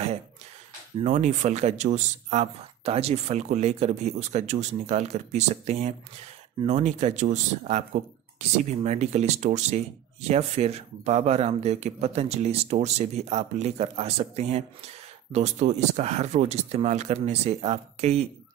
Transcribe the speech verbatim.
है। नौनी फल का जूस आप ताजे फल को लेकर भी उसका जूस निकाल कर पी सकते हैं। नौनी का जूस आपको किसी भी मेडिकल स्टोर से या फिर बाबा रामदेव के पतंजलि स्टोर से भी आप लेकर आ सकते हैं। दोस्तों, इसका हर रोज़ इस्तेमाल करने से आप कई